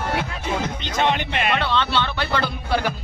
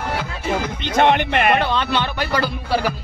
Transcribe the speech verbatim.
पीछा वाली में। बड़ो हाथ मारो भाई, बड़ो मुंह कर